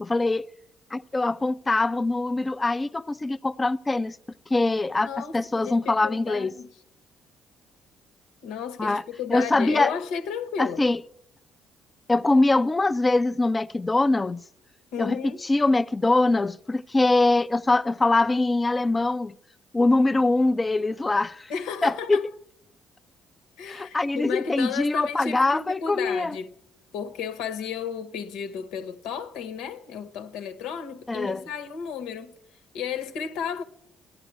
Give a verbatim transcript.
Eu falei, eu apontava o número, aí que eu consegui comprar um tênis, porque Nossa, as pessoas não falavam inglês. Nossa, que ah, dificuldade. Eu sabia, eu achei tranquilo. Assim, eu comi algumas vezes no McDonald's, uhum. eu repetia o McDonald's, porque eu, só, eu falava em alemão o número um deles lá. Aí eles entendiam, eu pagava e comia. Porque eu fazia o pedido pelo totem, né? O totem eletrônico, é. e me saía um número. E aí eles gritavam